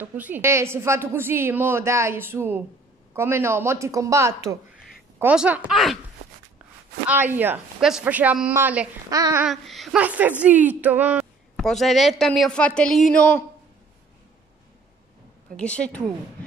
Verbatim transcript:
così. Eh, se fatto così, mo dai, su. Come no, mo ti combatto. Cosa? Ah! Aia, questo faceva male. Ah, ma stai zitto, ma. Cosa hai detto, mio fratellino? Ma chi sei tu?